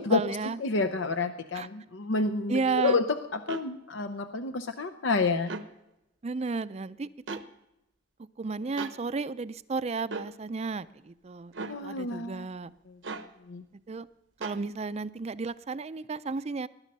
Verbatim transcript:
Juga hal ya. positif ya, Kak, berarti kan, men menyuruh Iya. untuk apa, eee, ngapalin kosakata ya? Bener, nanti itu hukumannya sore udah di-store ya bahasanya, kayak gitu. Nah, itu ada juga. Oalah, oke oke. Itu kalau misalnya nanti nggak dilaksanain nih, Kak, sanksinya